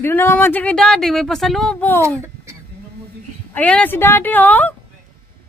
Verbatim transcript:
Di na naman si kay daddy, may pasalubong. Ayan na si daddy, oh.